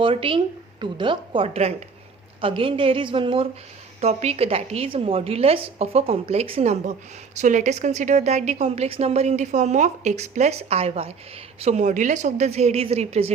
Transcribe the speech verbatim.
Porting to the quadrant. Again there is one more topic, that is modulus of a complex number. So let us consider that the complex number in the form of x plus iy. So modulus of the z is represented